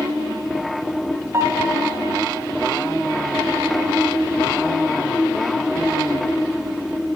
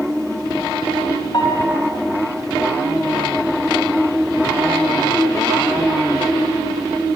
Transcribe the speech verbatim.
(no speech)